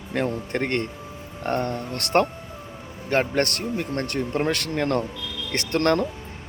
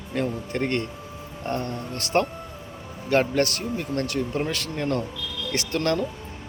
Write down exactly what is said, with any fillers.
మేము తిరిగి వస్తాం. God bless you. మీకు మంచి ఇన్ఫర్మేషన్ నేను ఇస్తున్నాను.